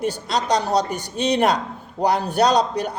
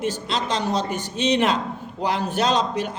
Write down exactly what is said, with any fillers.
tis'atan wa tis'ina wa anzala fil